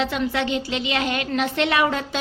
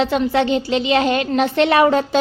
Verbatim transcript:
चमचा घेतलेली आहे. नसेल आवडत